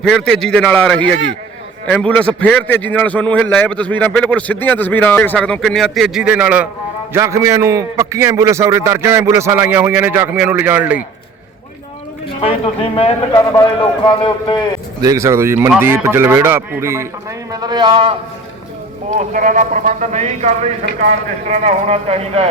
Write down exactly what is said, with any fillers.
ਫੇਰ ਤੇਜ਼ੀ ਦੇ ਨਾਲ ਆ ਰਹੀ ਹੈਗੀ ਐਂਬੂਲੈਂਸ, ਫੇਰ ਤੇਜ਼ੀ ਨਾਲ। ਤੁਹਾਨੂੰ ਇਹ ਲਾਈਵ ਤਸਵੀਰਾਂ, ਬਿਲਕੁਲ ਸਿੱਧੀਆਂ ਤਸਵੀਰਾਂ ਦੇਖ ਸਕਦੇ ਹੋ ਕਿੰਨੀਆਂ ਤੇਜ਼ੀ ਦੇ ਨਾਲ ਜ਼ਖਮੀਆਂ ਨੂੰ, ਪੱਕੀਆਂ ਐਂਬੂਲੈਂਸਾਂ ਉਰੇ ਦਰਜਨਾਂ ਐਂਬੂਲੈਂਸਾਂ ਲਾਈਆਂ ਹੋਈਆਂ ਨੇ ਜ਼ਖਮੀਆਂ ਨੂੰ ਲਿਜਾਣ ਲਈ। ਤੁਸੀਂ ਮਿਹਨਤ ਕਰਨ ਵਾਲੇ ਲੋਕਾਂ ਦੇ ਉੱਤੇ ਦੇਖ ਸਕਦੇ ਹੋ ਜੀ ਮਨਦੀਪ ਜਲਵੇੜਾ ਪੂਰੀ ਨਹੀਂ ਮਿਲ ਰਿਹਾ, ਉਸ ਤਰ੍ਹਾਂ ਦਾ ਪ੍ਰਬੰਧ ਨਹੀਂ ਕਰ ਰਹੀ ਸਰਕਾਰ ਜਿਸ ਤਰ੍ਹਾਂ ਦਾ ਹੋਣਾ ਚਾਹੀਦਾ।